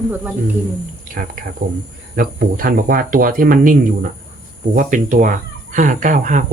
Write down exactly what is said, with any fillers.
ตำรวจวันอีกทีนึงครับครับผมแล้วปู่ท่านบอกว่าตัวที่มันนิ่งอยู่น่ะปู่ว่าเป็นตัวห้าเก้าห้า